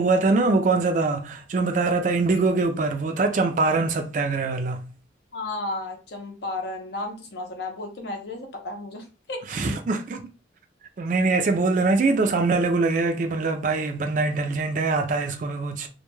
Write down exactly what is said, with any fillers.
हुआ था ना, वो कौन सा था जो मैं बता रहा था इंडिगो के ऊपर, वो था चंपारण सत्याग्रह वाला। हाँ, चंपारण नाम तो सुना सुना है, बोल तो मैं से पता है मुझे। नहीं नहीं, ऐसे बोल देना चाहिए तो सामने वाले को लगेगा कि मतलब भाई बंदा इंटेलिजेंट है, आता है इसको भी कुछ।